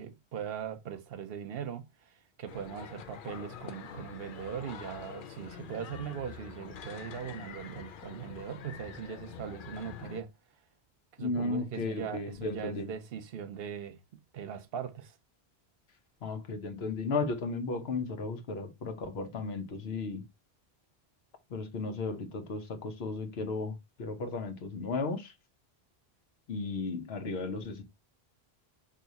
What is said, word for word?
pueda prestar ese dinero, que podemos hacer papeles con, con el vendedor y ya si se puede hacer negocio y se le puede ir abonando al, al vendedor, pues ahí sí ya se establece una notaría. Que No, supongo ok, que eso ok, ya, eso ya ya es entendí. decisión de, de las partes. Ah, ok, ya entendí. No, yo también voy a comenzar a buscar por acá apartamentos y, pero es que no sé, ahorita todo está costoso y quiero, quiero apartamentos nuevos y arriba de los sesenta.